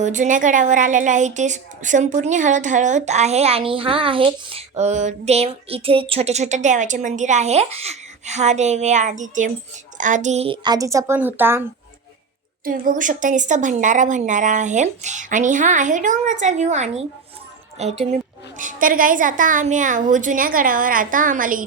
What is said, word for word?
जुन्या गडावर आलेलो आहे. इथे संपूर्ण हळद हळद आहे आणि हा आहे देव. इथे छोटे छोटे देवाचे मंदिर आहे. हा देव आहे आधी ते आधी आधीचा पण होता. तुम्ही बघू शकता नुसतं भंडारा भंडारा आहे. आणि हा आहे डोंगराचा व्ह्यू. आणि तुम्ही तर गाईज आता आम्ही आहो जुन्या गडावर. आता आम्हाला